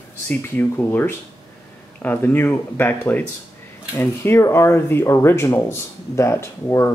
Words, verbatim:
C P U coolers, uh, the new backplates, and here are the originals that were